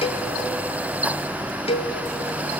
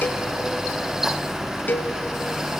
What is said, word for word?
(no speech)